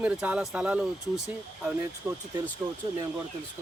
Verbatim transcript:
మీరు చాలా స్థలాలు చూసి అవి నేర్చుకోవచ్చు, తెలుసుకోవచ్చు. నేను కూడా తెలుసుకోవచ్చు.